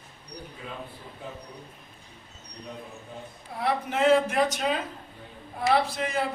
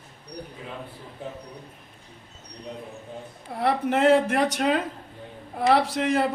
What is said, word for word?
ग्राम सुल्तापुर, जिला रोहतास। आप नए अध्यक्ष हैं, आपसे यह